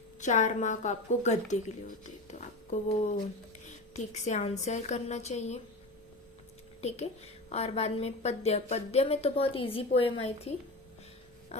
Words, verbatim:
चार मार्क आपको गद्य के लिए होते हैं, तो आपको वो ठीक से आंसर करना चाहिए, ठीक है। और बाद में पद्य, पद्य में तो बहुत इजी पोएम आई थी,